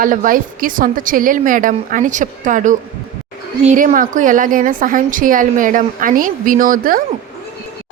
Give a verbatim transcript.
వాళ్ళ వైఫ్కి సొంత చెల్లెలు మేడం అని చెప్తాడు. మీరే మాకు ఎలాగైనా సహాయం చేయాలి మేడం అని వినోద్